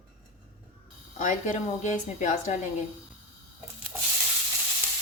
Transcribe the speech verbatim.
Oil गर्म हो गया, इसमें प्याज डालेंगे।